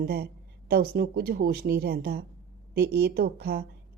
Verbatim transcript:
ਤਾਂ ਉਸਨੂੰ ਕੁਝ ਹੋਸ਼ ਨਹੀਂ ਰਹਿੰਦਾ ਤੇ ਇਹ ਧੋਖਾ